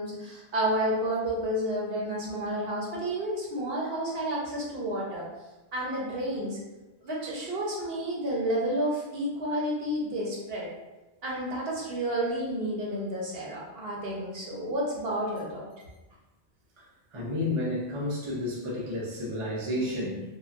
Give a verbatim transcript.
uh, while poor people lived in a smaller house. But even small house had access to water and the drains, which shows me the level of equality they spread. And that is really needed in this era. I think so. What's about your thought? I mean, when it comes to this particular civilization,